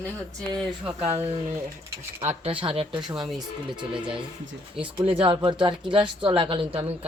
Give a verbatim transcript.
মানে হচ্ছে সকাল আটটা সাড়ে আটটার সময় আমি স্কুলে চলে যাই। স্কুলে যাওয়ার পর তো আর ক্লাস চলাকালীন তো আমি